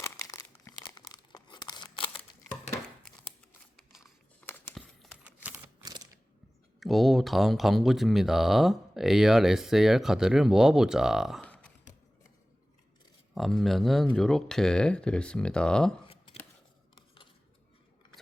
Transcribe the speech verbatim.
오, 다음 광고지입니다. 에이알, 에스에이알 카드를 모아보자. 앞면은 요렇게 되어 있습니다.